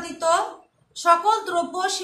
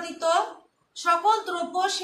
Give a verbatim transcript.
সকল দ্রব্য